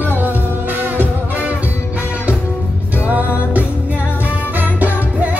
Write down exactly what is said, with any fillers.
Nothing else can compare.